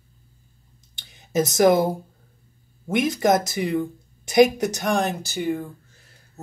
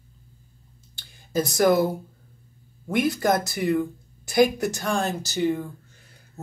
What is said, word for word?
And so we've got to take the time to